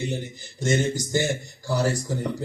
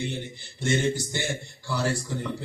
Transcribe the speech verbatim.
ప్రేరేపిస్తే car వేసుకొని